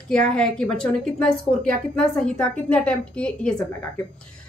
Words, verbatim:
क्या है कि बच्चों ने कितना स्कोर किया, कितना सही था, कितने अटेम्प्ट किए, ये सब लगा के।